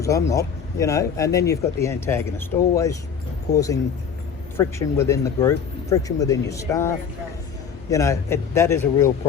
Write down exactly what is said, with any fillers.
So I'm not, you know, and then you've got the antagonist, always causing friction within the group, friction within your staff. You know, it, that is a real problem.